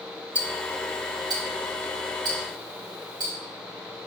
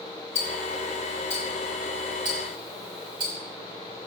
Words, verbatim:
(no speech)